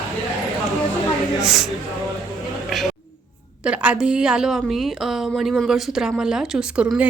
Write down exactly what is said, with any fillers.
तर आधी आलो आम्ही मणी मंगळसूत्र आम्हाला चूज करून घ्यायचं